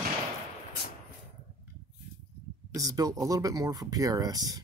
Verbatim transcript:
This is built a little bit more for P R S.